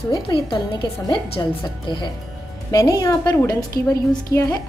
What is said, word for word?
हुए तो ये तलने के समय जल सकते हैं। मैंने यहाँ पर वुडन स्कीवर यूज़ किया है,